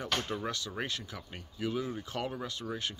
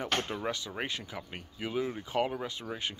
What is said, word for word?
With the restoration company, you literally call the restoration